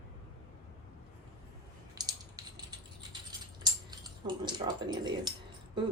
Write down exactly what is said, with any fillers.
I'm going to drop any of these. Ooh,